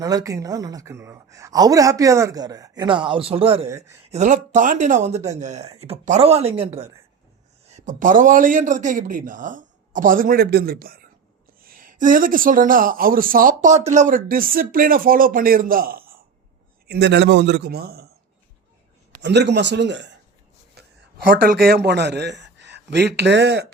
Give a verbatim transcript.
நல்லா இருக்கீங்களா, நல்லா இருக்குங்களா. அவர் ஹாப்பியாக தான் இருக்கார். ஏன்னா அவர் சொல்கிறாரு, இதெல்லாம் தாண்டி நான் வந்துட்டேங்க, இப்போ பரவாயில்லைங்கன்றாரு. இப்போ பரவாயில்லைன்றதுக்கே எப்படின்னா, அப்போ அதுக்கு முன்னாடி எப்படி இருந்திருப்பார்? இது எதுக்கு சொல்கிறேன்னா, அவர் சாப்பாட்டில் ஒரு டிசிப்ளினை ஃபாலோ பண்ணியிருந்தா இந்த நிலைமை வந்திருக்குமா? வந்திருக்குமா சொல்லுங்கள். ஹோட்டலுக்கு ஏன் போனார்? வீட்டில்